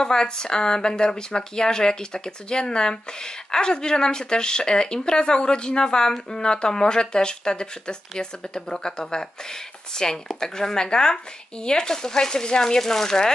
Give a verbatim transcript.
Będę robić makijaże jakieś takie codzienne, a że zbliża nam się też impreza urodzinowa, no to może też wtedy przetestuję sobie te brokatowe cienie, także mega. I jeszcze słuchajcie, wzięłam jedną rzecz.